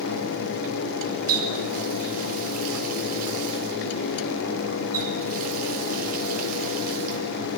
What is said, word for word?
(no speech)